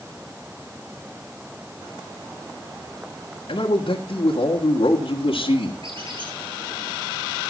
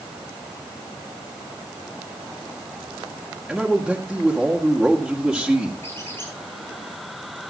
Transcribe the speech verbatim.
And I will deck thee with all the robes of the sea.